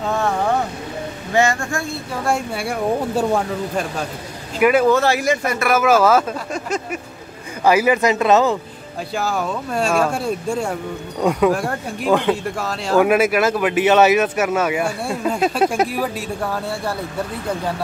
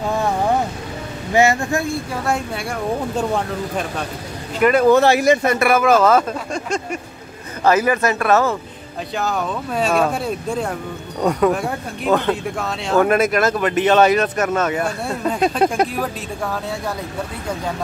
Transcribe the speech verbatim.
ਹਾਂ ਮੈਂ ਦੱਸਾਂ ਕੀ ਚਾਹੁੰਦਾ ਸੀ ਮੈਂ ਕਿਹਾ ਉਹ ਅੰਦਰ ਵੰਡ ਨੂੰ ਫਿਰਦਾ ਸੀ ਕਿਹੜੇ ਉਹਦਾ ਆਈਲੈਟ ਸੈਂਟਰ ਆ ਭਰਾਵਾ ਆਈਲੈਟ ਸੈਂਟਰ ਆ ਉਹ ਅੱਛਾ ਆਹੋ ਮੈਂ ਕਿਹਾ ਘਰੇ ਇੱਧਰ ਆ ਮੈਂ ਕਿਹਾ ਚੰਗੀ ਵੱਡੀ ਦੁਕਾਨ ਆ ਉਹਨਾਂ ਨੇ ਕਹਿਣਾ ਕਬੱਡੀ ਵਾਲਾ ਆਈਲੈਟਸ ਕਰਨ ਆ ਗਿਆ ਨਹੀਂ ਮੈਂ ਕਿਹਾ ਚੰਗੀ ਵੱਡੀ ਦੁਕਾਨ ਆ ਚੱਲ ਇੱਧਰ ਦੀ ਚੱਲ ਜਾਂਦਾ